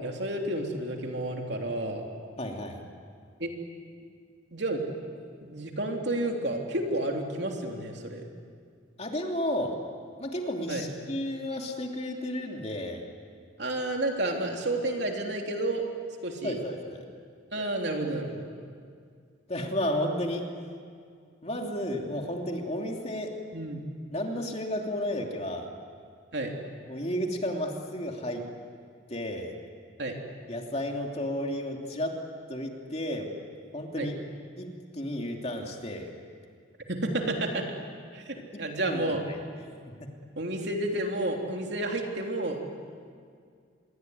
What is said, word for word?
野菜だけでもそれだけ回るから、はいはい。え、じゃあ、時間というか、結構歩きますよね、それ。あ、でも、まあ、結構密はい。集はしてくれてるんで、ああ、なんか、まあ、商店街じゃないけど、少そうです、そうですし、ね。ああ、なるほど、なるほど。で、まあ本当に、まず、もう本当にお店、うん。何の収穫もない時は、はい。もう入り口からまっすぐ入って、はい。野菜の通りをちらっと見て、本当にはい。一気に U ターンして、一あ、じゃあ気にもう、お店出ても、お店入っても、